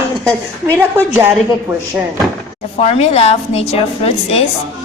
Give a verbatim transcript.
Miracle Jarica question. The formula of nature of fruits is